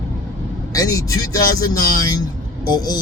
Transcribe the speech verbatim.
Any two thousand nine or older